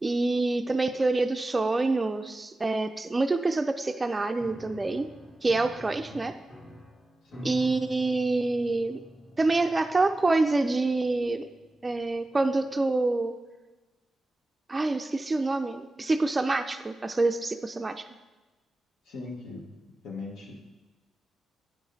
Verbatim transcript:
E também teoria dos sonhos, é, ps- muito questão da psicanálise também, que é o Freud, né? E também é aquela coisa de é, quando tu. Ai, eu esqueci o nome. Psicossomático, as coisas psicossomáticas. Sim, que a mente